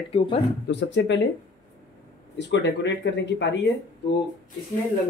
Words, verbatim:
के ऊपर। तो सबसे पहले इसको डेकोरेट करने की पारी है। तो इसमें